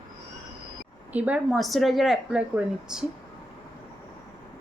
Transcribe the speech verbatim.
এবার moisturiser apply করে নিচ্ছি।